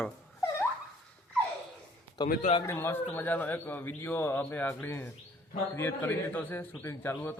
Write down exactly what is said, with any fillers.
તો મિત્રો આગળ મસ્ત મજાનો એક વિડીયો અમે આગળ ક્રિએટ કરી લીધો છે, શૂટિંગ ચાલુ હતું.